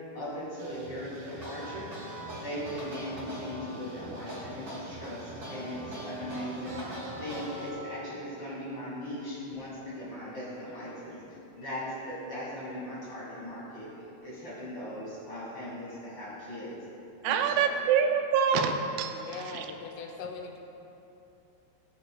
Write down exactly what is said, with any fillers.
up until the year of departure, they've been maintained with the Hawaiian Heritage Trust, and it's an amazing thing. It's actually just gonna be my niche once I get my investment license. That's the, that's gonna be my target market, is helping those uh, families that have kids. Oh, that's beautiful. Yeah, because there's so many